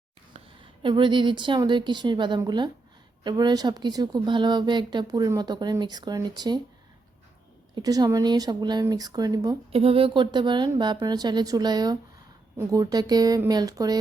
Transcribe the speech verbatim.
এরপরে দিয়ে দিচ্ছি আমাদের কিশমিশ বাদামগুলো। এরপরে সব কিছু খুব ভালোভাবে একটা পুরের মতো করে মিক্স করে নিচ্ছি। একটু সময় নিয়ে সবগুলো আমি মিক্স করে নিব। এভাবেও করতে পারেন বা আপনারা চাইলে চুলায়ও গুড়টাকে মেল্ট করে